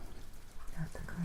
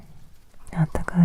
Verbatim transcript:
あったかい。